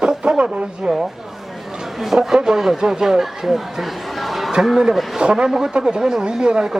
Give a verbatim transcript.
폭포가 보이죠? 폭포 보이고, 저, 저, 저, 저, 정면에 소나무 같은 거 저거는 의미가 있고,